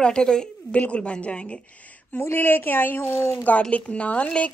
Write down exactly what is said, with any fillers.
पराठे तो बिल्कुल बन जाएंगे। मूली लेके आई हूँ, गार्लिक नान लेके